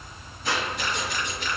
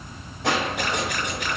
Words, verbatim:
(no speech)